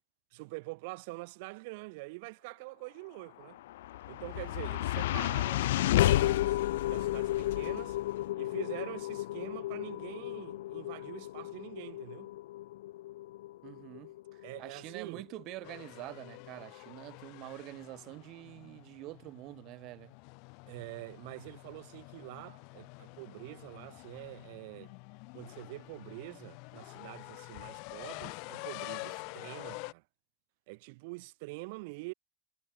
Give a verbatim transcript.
superpopulação na cidade grande. Aí vai ficar aquela coisa de louco, né? Então, quer dizer, eles das cidades pequenas e fizeram esse esquema para ninguém invadir o espaço de ninguém, entendeu? Uhum. É, a China é, assim, é muito bem organizada, né, cara? A China tem uma organização de, de outro mundo, né, velho? É, mas ele falou assim que lá, a pobreza lá, assim, é, é, quando você vê pobreza nas cidades assim mais pobres, é pobreza extrema, cara. É tipo extrema mesmo.